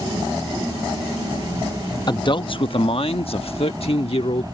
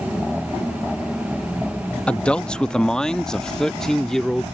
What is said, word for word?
Adults with the minds of thirteen-year-old